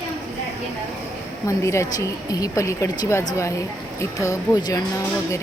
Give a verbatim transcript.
मंदिराची ही पलीकडची बाजू आहे. इथं भोजन वगैरे